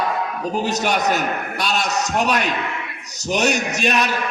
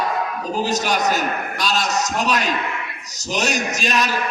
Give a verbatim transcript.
উপবিষ্ট আছেন তারা সবাই শহীদ জিয়ার